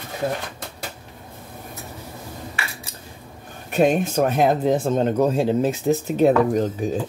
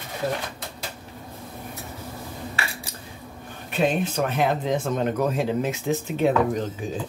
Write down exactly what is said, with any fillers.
Okay, so I have this. I'm going to go ahead and mix this together real good.